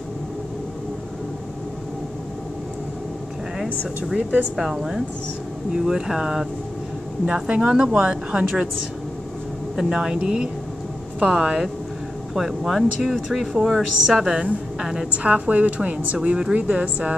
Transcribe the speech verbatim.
Okay, so to read this balance, you would have nothing on the one hundreds, the ninety-five point one two three four seven, and it's halfway between. So we would read this as